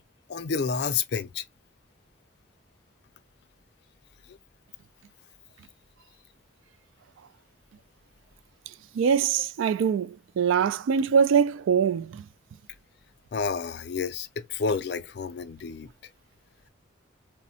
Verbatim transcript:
on the last bench. Yes, I do. Last bench was like home. Ah, yes, it was like home indeed.